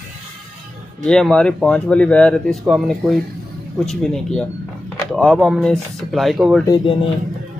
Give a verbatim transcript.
ये हमारी पाँच वाली वायर है, तो इसको हमने कोई कुछ भी नहीं किया। तो अब हमने सप्लाई को वोल्टेज देनी है।